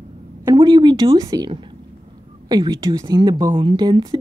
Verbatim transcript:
And what are you reducing? Are you reducing the bone density?